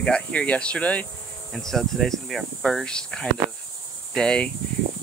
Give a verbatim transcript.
I got here yesterday, and so today's gonna be our first kind of day